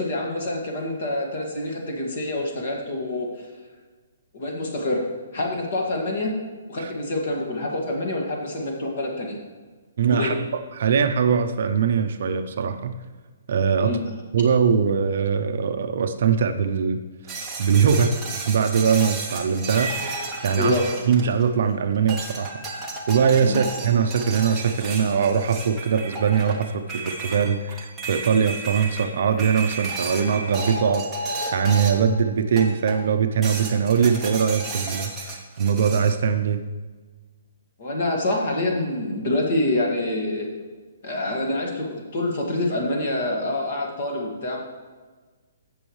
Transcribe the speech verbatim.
يا عم مثلا كمان انت ثلاث سنين خدت الجنسيه واشتغلت و... وبقيت مستقر، حابب انك تقعد في المانيا وخدت الجنسيه والكلام ده كله، حابب تقعد في المانيا ولا حابب مثلا انك تروح بلد ثانيه؟ أنا وليه؟ حاب حاليا حابب أقعد في ألمانيا شوية بصراحة. آه، أتقن امم اللغة و- آه، وأستمتع بال... باللغة بعد بقى ما اتعلمتها. يعني عشر بالظبط. سنين مش عايز أطلع من ألمانيا بصراحة. وبقى إيه، أسافر هنا وأسافر هنا وأسافر هنا، أروح أخرج كده في إسبانيا، أروح أخرج في البرتغال، في إيطاليا، في فرنسا، أقعد هنا مثلا شهرين، أأجر بيت وأقعد. يعني أبدل بيتين، فاهم؟ اللي هو بيت هنا وبيت هنا. قول لي أنت إيه رأيك في الموضوع ده؟ عايز تعمل إيه؟ وانا بصراحه حاليا دلوقتي يعني انا عشت طول فترتي في المانيا، اه قاعد طالب وبتاع،